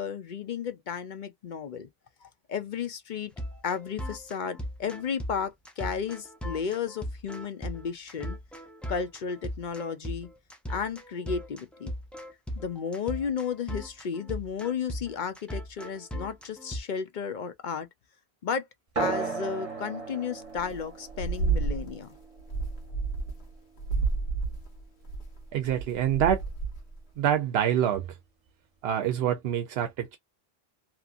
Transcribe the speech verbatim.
reading a dynamic novel. Every street, every facade, every park carries layers of human ambition, cultural technology, and creativity. The more you know the history, the more you see architecture as not just shelter or art, but as a continuous dialogue spanning millennia. Exactly, and that that dialogue uh, is what makes architecture